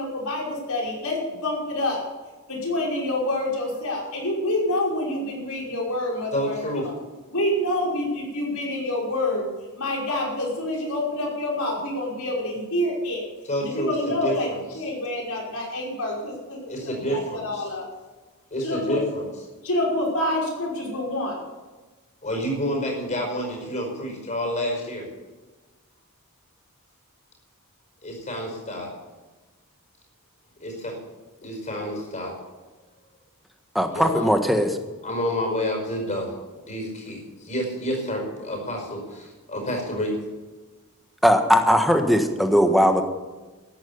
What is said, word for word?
for Bible study. Let's bump it up. But you ain't in your word yourself. And you, we know when you've been reading your word, Mother. So true. We know if you've been in your word. My God, because as soon as you open up your mouth, we're going to be able to hear it. So true. You're going to know that she ain't read out not eight verses. It's a difference. It's a difference. You don't put five scriptures with one. Or you going back and got one that you don't preach all last year. It's time to stop. It's time. It's time to stop. Uh, Prophet Martez. I'm on my way out to the door. These kids. Yes, yes, sir, Apostle, uh, Pastor Rick. Uh, I, I heard this a little while ago.